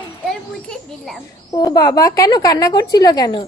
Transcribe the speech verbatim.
ও বাবা, কেন কান্না করছিল কেন?